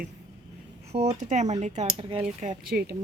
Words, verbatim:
Fourth time అండి కాకరకాయలు cut చేయటం.